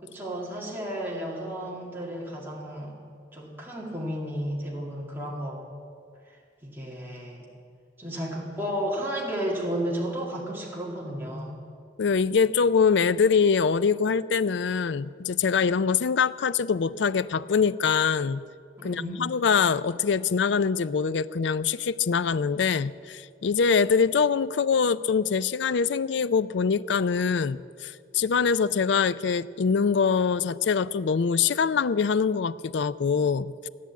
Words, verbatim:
그쵸. 사실 여성들의 가장 좀 큰 고민이 대부분 그런 거고, 이게 좀 잘 극복하는 게 좋은데, 저도 가끔씩 그렇거든요. 그리고 이게 조금 애들이 어리고 할 때는 이제 제가 이런 거 생각하지도 못하게 바쁘니까 그냥 음, 하루가 어떻게 지나가는지 모르게 그냥 씩씩 지나갔는데 이제 애들이 조금 크고 좀 제 시간이 생기고 보니까는 집안에서 제가 이렇게 있는 거 자체가 좀 너무 시간 낭비하는 것 같기도 하고